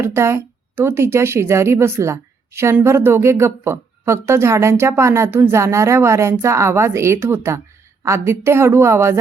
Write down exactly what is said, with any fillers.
करताय? तो तिच्या शेजारी बसला. क्षणभर दोघे गप्प. फक्त झाडांच्या पानातून जाणाऱ्या वाऱ्यांचा आवाज येत होता. आदित्य हळू आवाजात